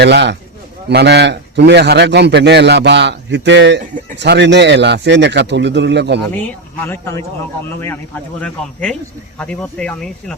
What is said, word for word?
Ela, mana তুমি হারে গম পেনে এলা বা হিতে সারিনে এলা সে নেকা তুলি ধরলে কম আমি মানুষ আমি যখন কম নবে আমি ফাজি বলে কম পেই ফাজি বলতে আমি